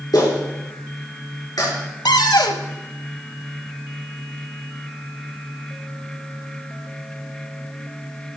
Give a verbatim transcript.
(no speech)